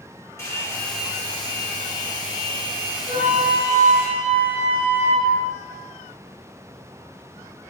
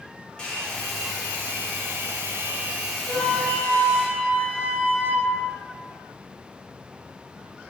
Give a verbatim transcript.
(no speech)